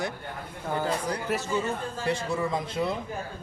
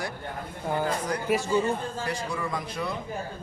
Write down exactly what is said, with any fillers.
fresh গরু fresh গরুর মাংস